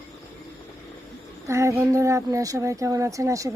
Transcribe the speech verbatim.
তাই বন্ধুরা, আপনারা সবাই কেমন আছেন? আশা